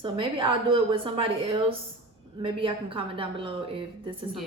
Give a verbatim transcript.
So maybe I'll do it with somebody else. Maybe y'all can comment down below if this is something